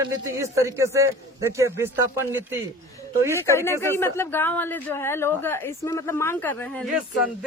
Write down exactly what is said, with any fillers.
नीति इस तरीके से देखिए विस्थापन नीति, तो इस तरीके से मतलब गांव वाले जो है लोग इसमें मतलब मांग कर रहे हैं। ये